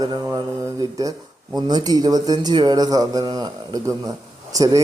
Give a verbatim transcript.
സാധനങ്ങളാണ് കിട്ടുക. മുന്നൂറ്റി ഇരുപത്തഞ്ച് രൂപയുടെ സാധനങ്ങൾ എടുക്കുന്ന ചെറിയ